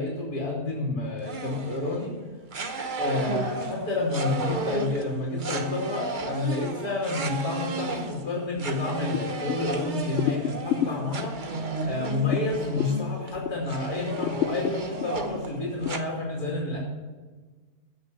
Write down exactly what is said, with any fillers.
لقيته بيقدم كمان إيرادي. حتى لما لما جيت أجربها أنا لقيت فعلا إن الطعم بتاعها فكرني بطعم الكروب اليوناني، طعمها مميز ومش صعب حتى إن على أي نوع أو أي حد يعمل في البيت إن هو يعرف يعمل زي ده. لا